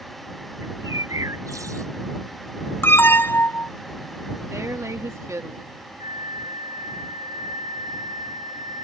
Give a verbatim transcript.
There lay his fiddle.